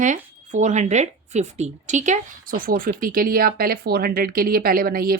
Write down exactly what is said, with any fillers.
है four hundred fifty, ठीक है। सो फोर फिफ्टी के लिए आप पहले फोर हंड्रेड के लिए पहले बनाइए